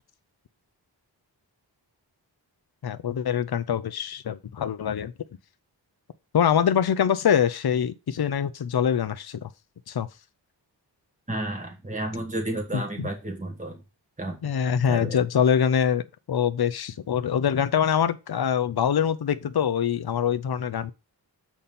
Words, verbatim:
হ্যাঁ, ওদের গানটাও বেশ ভালো লাগে আর কি। তোমার আমাদের পাশের ক্যাম্পাসে সেই কিছুদিন আগে হচ্ছে জলের গান আসছিল, বুঝছো? হ্যাঁ, এমন যদি হতো আমি পাখির মতো গান। আহ, হ্যাঁ, তাহলে জ- জলের গানের ও বেশ, ওর ওদের গানটা মানে আমার আহ, বাউলের মতো দেখতে, তো ওই আমার ওই ধরনের গান